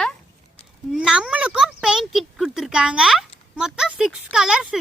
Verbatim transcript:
நம்மளுக்கும் paint kit கொடுத்துருக்காங்க. மொத்தம் சிக்ஸ் கலர்ஸ்